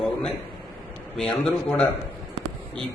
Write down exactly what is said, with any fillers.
బాగున్నాయి. మీ అందరూ కూడా ఈ